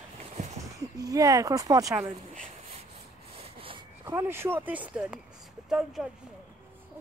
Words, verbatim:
Yeah, crossbar challenge. It's kind of short distance, but don't judge me.